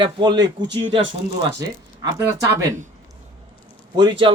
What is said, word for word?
পরলে কুচিটা সুন্দর আসে, আপনারা চাবেন পরিচালক